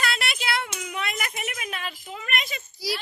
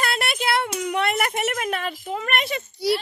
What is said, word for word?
টানে কেউ ময়লা ফেলবেন না। আর তোমরা এসব কি